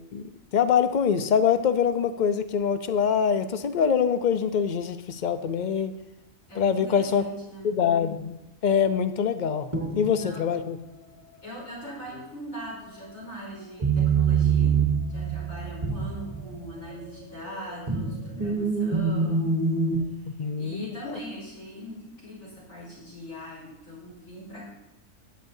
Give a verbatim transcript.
Trabalho com isso. Agora eu tô vendo alguma coisa aqui no Outlier. Tô sempre olhando alguma coisa de inteligência artificial também, É para muito ver quais são as interessante, né? possibilidades. É muito legal. E você Não, trabalha com... eu, eu trabalho com dados, já estou na área de tecnologia, já trabalho há um ano com análise de dados, programação, e também achei incrível essa parte de I A, então vim para